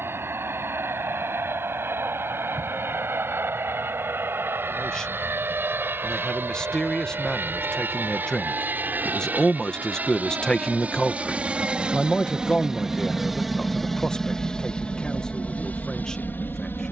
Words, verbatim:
And they had a mysterious manner of taking their drink that was almost as good as taking the culprit. I might have gone, my dear Herbert, but for the prospect of taking counsel with your friendship and affection.